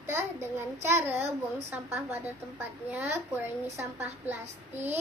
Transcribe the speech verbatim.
Dengan cara buang sampah pada tempatnya, kurangi sampah plastik.